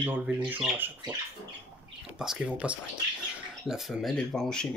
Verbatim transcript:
d'enlever le nichoir à chaque fois parce qu'ils vont pas s'arrêter. La femelle, elle va enchaîner.